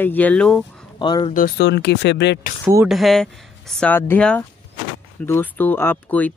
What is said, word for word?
Yellow. और दोस्तों उनकी फेवरेट फूड है साध्या। दोस्तों आपको